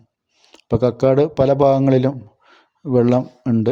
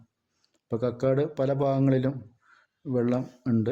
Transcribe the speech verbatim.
ഇപ്പോൾ കക്കാട് പല ഭാഗങ്ങളിലും വെള്ളം ഉണ്ട്.